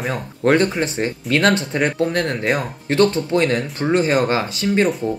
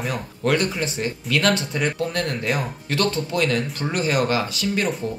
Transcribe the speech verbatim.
월드클래스의 미남 자태를 뽐내는데요. 유독 돋보이는 블루 헤어가 신비롭고